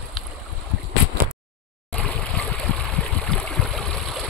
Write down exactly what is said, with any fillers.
(no speech)